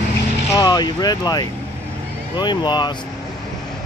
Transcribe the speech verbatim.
Oh, you red light. William lost.